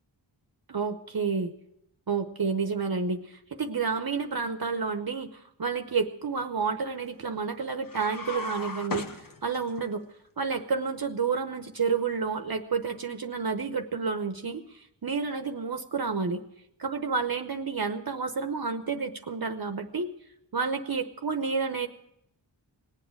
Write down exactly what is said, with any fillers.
Okay. Okay. నిజమేనండి. అయితే గ్రామీణ ప్రాంతాల్లో అండి వాళ్ళకి ఎక్కువ వాటర్ అనేది ఇట్లా మనకులాగా ట్యాంకులు గానివ్వండి, అలా ఉండదు. వాళ్ళెక్కడి నుంచో దూరం నుంచి చెరువుల్లో, లేకపోతే చిన్న చిన్న నదీ గట్టుల్లో నుంచి నీరనేది మోసుకురావాలి. కాబట్టి వాళ్ళేంటంటే ఎంత అవసరమో అంతే తెచ్చుకుంటారు కాబట్టి, వాళ్ళకి ఎక్కువ నీరనేది